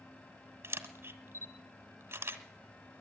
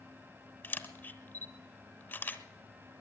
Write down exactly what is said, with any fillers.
(no speech)